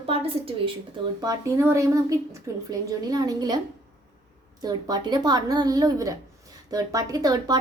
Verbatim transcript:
Party situation. ഇപ്പോൾ third party എന്ന് പറയുമ്പോൾ നമുക്ക് ട്വിൻ ഫ്ലെയിം ജേർണിയിലാണെങ്കിൽ തേർഡ് പാർട്ടിയുടെ പാർട്ട്ണർ അല്ലല്ലോ ഇവർ. തേർഡ് പാർട്ടിക്ക് തേർഡ് പാർട്ടി